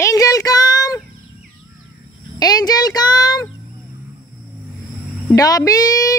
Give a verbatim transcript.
Angel, come. Angel, come. Dobby.